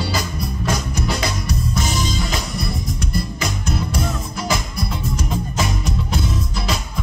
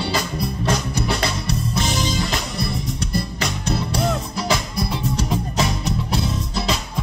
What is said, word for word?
(no speech)